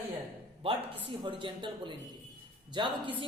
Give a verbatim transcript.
है, बट किसी horizontal plane के। जब किसी